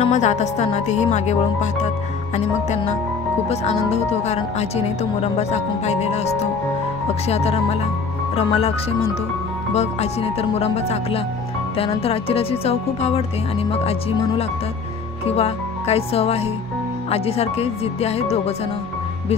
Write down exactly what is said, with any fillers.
मग जात असताना तेही मागे वळून पाहतात आणि मग त्यांना खूपच आनंद होतो, कारण आजीने तो मुरंबा चाखून पाहिलेला असतो. अक्षय आता रमाला रमाला अक्षय म्हणतो, बघ आजीने तर मुरंबा चाखला. त्यानंतर आजीला ती चव खूप आवडते आणि मग आजी म्हणू लागतात की वा काय चव आहे, आजीसारखे जिद्दी आहेत दोघंजणं.